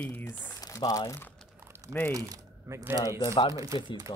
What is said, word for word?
These by me. McVitie's. No, they're by McVitie's.